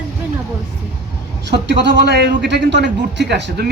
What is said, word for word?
সত্যি কথা বলো, এই রোগীটা কিন্তু অনেক দূর থেকে আসে। তুমি